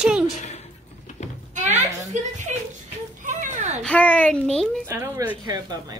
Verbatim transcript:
Change. And, and she's gonna change her pants. Her name is... I don't really care about my